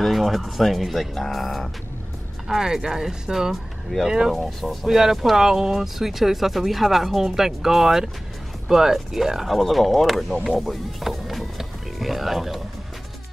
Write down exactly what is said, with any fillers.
They ain't gonna hit the same. He's like, nah. Alright guys, so we gotta put know, our own sauce on We gotta put our own sweet chili sauce that we have at home, thank God. But yeah. I wasn't gonna order it no more, but you still want it. Yeah, I know.